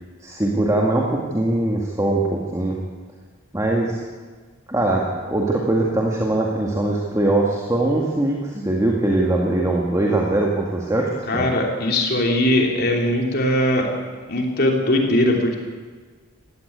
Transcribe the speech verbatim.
segurar mais um pouquinho, só um pouquinho. Mas, cara, outra coisa que tá me chamando a atenção nesses playoffs são os Knicks. Você viu que eles abriram dois a zero contra o Celtics, cara? Cara, isso aí é muita, muita doideira, porque